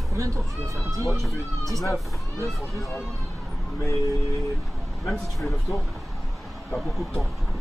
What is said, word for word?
Combien de tours tu dois faire? dix? Moi, tu fais dix-neuf en général. Mais même si tu fais neuf tours, t'as beaucoup de temps.